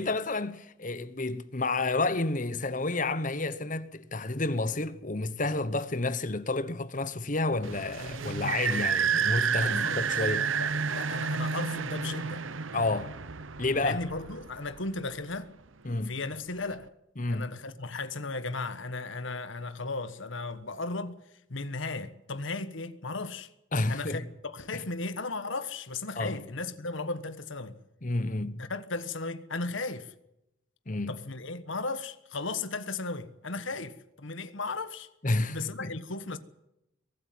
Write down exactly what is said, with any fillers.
انت مثلا آه، بت- مع رأيي ان ثانوية عامة هي سنة تحديد المصير ومستاهلة الضغط النفسي اللي الطالب يحط نفسه فيها، ولا ولا عادي يعني الامور تتاخد ببساطة شوية؟ انا انا ارفض ده بشده. اه. ليه لاني بقى؟ برضو انا كنت داخلها امم. وفيها نفس القلق. انا امم. دخلت مرحله ثانوي يا جماعه، انا انا انا خلاص انا بقرب من النهايه. طب نهايه ايه؟ معرفش. انا خايف. طب خايف من ايه؟ انا ما اعرفش، بس انا خايف. اه. الناس كلها مرعوبه من ثالثه ثانوي. امم. دخلت ثالثه ثانوي انا خايف. طب امم. من ايه؟ ما اعرفش. خلصت ثالثه ثانوي انا خايف. طب من ايه؟ ما اعرفش. بس انا الخوف